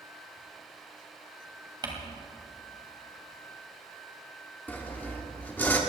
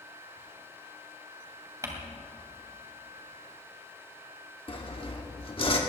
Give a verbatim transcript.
(no speech)